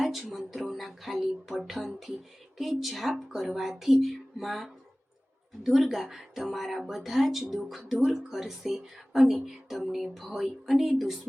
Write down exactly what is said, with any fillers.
આ જ મંત્રોના ખાલી પઠનથી કે જાપ કરવાથી માં દુર્ગા તમારા બધા જ દુઃખ દૂર કરશે અને તમને ભય અને દુશ્મન